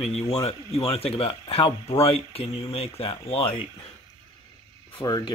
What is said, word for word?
And you want to you want to think about how bright can you make that light for a